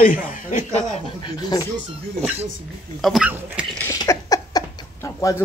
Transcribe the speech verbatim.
Não, falei, cala a boca, desceu, subiu, desceu, subiu. Tá quase